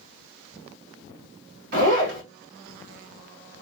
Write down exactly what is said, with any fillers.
(no speech)